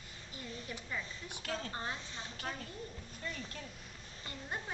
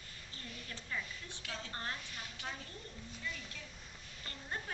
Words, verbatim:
And we can put our cooch ball on top of our knees. And look what